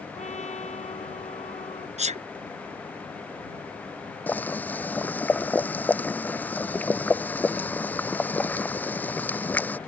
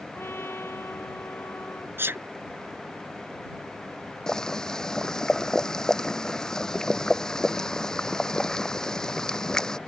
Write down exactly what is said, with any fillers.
(no speech)